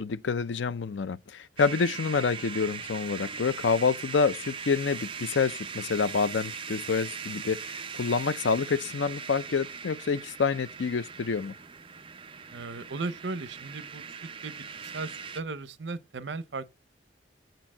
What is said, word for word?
Dikkat edeceğim bunlara. Ya bir de şunu merak ediyorum son olarak. Böyle kahvaltıda süt yerine bitkisel süt mesela badem sütü, soya sütü gibi kullanmak sağlık açısından bir fark yaratır mı yoksa ikisi de aynı etkiyi gösteriyor mu? Eee, o da şöyle, şimdi bu süt ve bitkisel sütler arasında temel fark